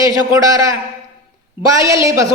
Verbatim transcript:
ಸಂದೇಶ ಕೊಡಾರ ಬಾಯಲ್ಲಿ ಬಸವ